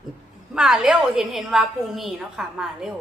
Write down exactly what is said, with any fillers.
มาเร็วเห็นเห็นว่าพรุ่งนี้เนาะค่ะมาเร็ว